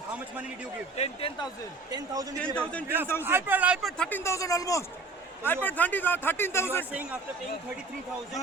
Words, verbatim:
How much money did you give? ten, ten thousand. ten thousand. ten thousand. ten thousand. I paid, I paid thirteen thousand almost. I paid thirteen thousand. You are saying after paying thirty-three thousand.